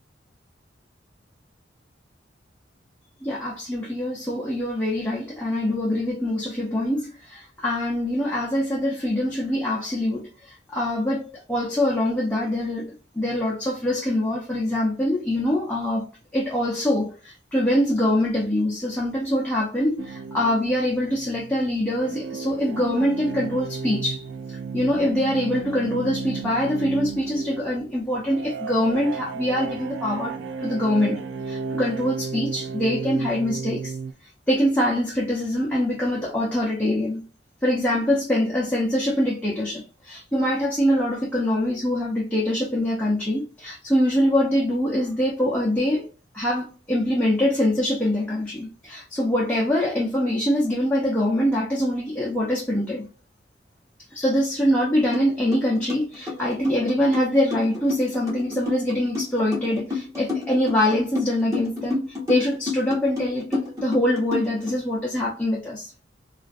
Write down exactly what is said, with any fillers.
Yeah, absolutely. You're so you're very right, and I do agree with most of your points. And you know, as I said, that freedom should be absolute, uh, but also along with that, there there are lots of risk involved. For example, you know, uh, it also prevents government abuse. So sometimes what happen, uh, we are able to select our leaders. So if government can control speech, you know, if they are able to control the speech, why the freedom of speech is reg- uh, important? If government ha- we are giving the power to the government to control speech, they can hide mistakes, they can silence criticism and become auth- authoritarian. For example, spen- uh, censorship and dictatorship. You might have seen a lot of economies who have dictatorship in their country. So usually what they do is they pro- uh, they have implemented censorship in their country. So whatever information is given by the government, that is only uh, what is printed. So this should not be done in any country. I think everyone has their right to say something. If someone is getting exploited, if any violence is done against them, they should stood up and tell it to the whole world that this is what is happening with us.